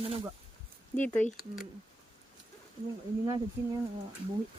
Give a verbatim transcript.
Ano ga? Dito eh. Hmm. Ini nga sa sini yung buhi.